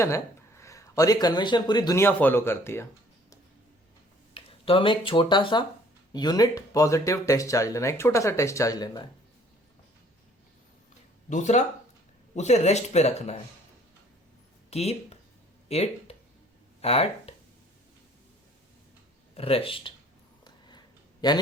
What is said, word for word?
है और ये कन्वेंशन पूरी दुनिया फॉलो करती है। तो हमें एक छोटा सा यूनिट पॉजिटिव टेस्ट चार्ज लेना है, एक छोटा सा टेस्ट चार्ज लेना है। दूसरा, उसे रेस्ट पे रखना है, कीप इट एट रेस्ट।